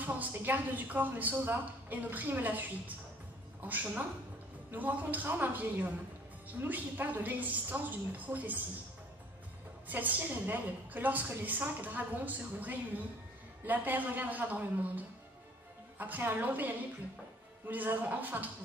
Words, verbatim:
France, les gardes du corps me sauva et nous prîmes la fuite. En chemin, nous rencontrâmes un vieil homme qui nous fit part de l'existence d'une prophétie. Celle-ci révèle que lorsque les cinq dragons seront réunis, la paix reviendra dans le monde. Après un long périple, nous les avons enfin trouvés.